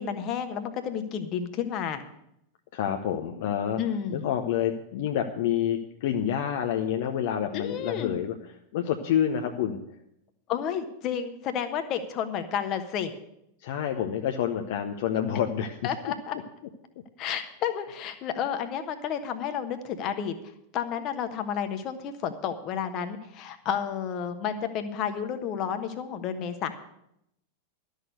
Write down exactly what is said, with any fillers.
มันแห้ง แล้วมันก็จะมีกลิ่นดินขึ้นมา ครับผม อา อืม นึกออกเลย ยิ่งแบบมีกลิ่นหญ้า อะไรอย่างเงี้ยนะ เวลาแบบอืมันระเหม ย แบบมันสดชื่นนะครับคุณ โอ๊ย จริง แสดงว่าเด็กชนเหมือนกันล่ะสิ ใช่ ผมนี่ก็ชนเหมือนกัน ชน บท ล เออ อันเนี้ยมันก็เลยทำให้เรานึกถึงอดีต ตอนนั้นน่ะเราทำอะไรในช่วงที่ฝนตกเวลานั้น เอ่อ มันจะเป็นพายุฤดูร้อนในช่วงของเดือนเมษา